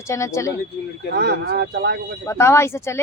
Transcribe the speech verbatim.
channel चले बतावा इसे चले